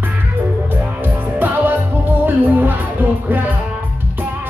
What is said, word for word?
Sa bawat pumulong at tukha